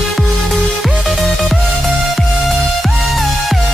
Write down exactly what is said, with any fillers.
(no speech)